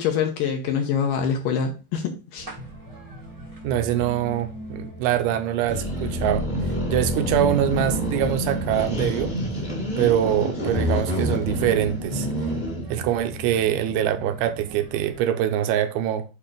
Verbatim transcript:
chofer que, que nos llevaba a la escuela. No, ese no, la verdad no lo he escuchado. Yo he escuchado unos más, digamos, acá donde vivo, pero, pero digamos que son diferentes. El como el que, el del aguacate, que te, pero pues no sabía cómo